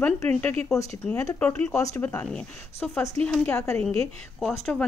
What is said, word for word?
One printer की cost इतनी है, तो टोटल कॉस्ट बतानी है। सो फर्स्टली हम क्या करेंगे, कॉस्ट ऑफ वन